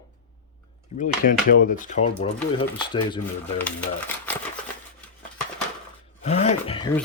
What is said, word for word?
You really can't tell that it's cardboard. I really hope it stays in there better than that. Alright, here's